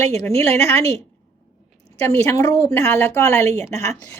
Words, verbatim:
ละเอียดแบบนี้เลยนะคะนี่จะมีทั้งรูปนะคะแล้วก็รายละเอียดนะคะ